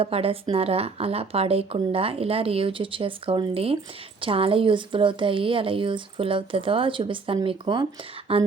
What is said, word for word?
పడేస్తున్నారా అలా పాడేయకుండా ఇలా రీయూజ్ చేసుకోండి. చాలా యూస్ఫుల్ అవుతాయి. అలా యూస్ఫుల్ అవుతుందో చూపిస్తాను మీకు.